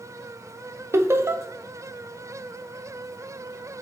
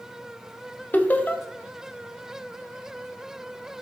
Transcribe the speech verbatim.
(no speech)